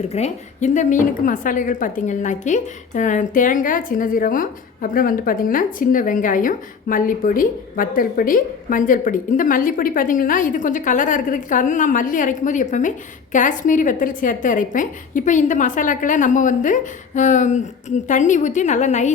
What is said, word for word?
இருக்கிறேன். இந்த மீனுக்கு மசாலைகள் பார்த்திங்கன்னாக்கி தேங்காய், சின்ன ஜீரகம், அப்புறம் வந்து பார்த்திங்கன்னா சின்ன வெங்காயம், மல்லிப்பொடி, வத்தல் பொடி, மஞ்சள் பொடி. இந்த மல்லிப்பொடி பார்த்திங்கன்னா இது கொஞ்சம் கலராக இருக்கிறதுக்கு காரணம் நான் மல்லி அரைக்கும் போது எப்போவுமே காஷ்மீரி வத்தல் சேர்த்து அரைப்பேன். இப்போ இந்த மசாலாக்களை நம்ம வந்து தண்ணி ஊற்றி நல்லா நைஸ்